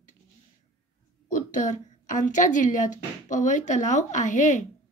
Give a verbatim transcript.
उत्तर, आमच्या जिल्ह्यात पवई तलाव आहे.